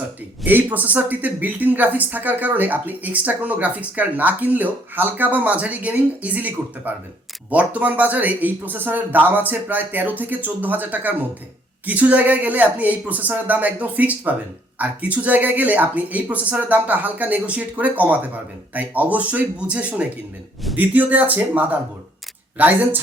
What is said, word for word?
প্রসেসরটি। এই প্রসেসরটিতে built in graphics থাকার কারণে আপনি এক্সট্রা কোনো গ্রাফিক্স কার্ড না কিনলেও হালকা বা মাঝারি গেমিং ইজিলি করতে পারবেন। বর্তমান বাজারে এই প্রসেসরের দাম আছে প্রায় তেরো থেকে চোদ্দ হাজার টাকার মধ্যে। কিছু জায়গায় গেলে আপনি এই প্রসেসরের দাম একদম ফিক্সড পাবেন, আর কিছু জায়গায় গেলে আপনি এই প্রসেসরের দামটা হালকা নেগোশিয়েট করে কমাতে পারবেন, তাই অবশ্যই বুঝে শুনে কিনবেন। দ্বিতীয়তে আছে মাদারবোর্ড। রাইজেন